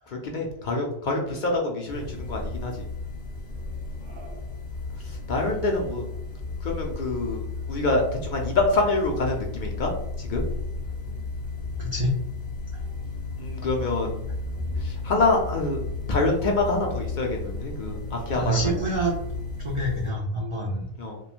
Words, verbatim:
그렇긴 해. 가격 가격 비싸다고 미슐랭 주는 거 아니긴 하지. 다른 데는 뭐 그러면 그 우리가 대충 한 이 박 삼 일로 가는 느낌인가? 지금? 그치? 음 그러면 하나 그 다른 테마가 하나 더 있어야겠는데 그 아, 아키하바라 시부야 쪽에 그냥 한번 어